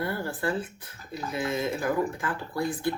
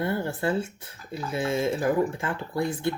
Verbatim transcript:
غسلت العروق بتاعته كويس جدا